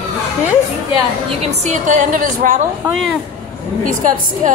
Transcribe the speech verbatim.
He is? Yeah, you can see at the end of his rattle. Oh, yeah. He's got... Uh,